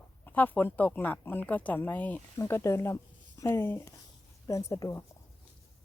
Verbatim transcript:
ถ้าฝนตกหนักมันก็จะไม่มันก็เดินแล้วไม่เดินสะดวก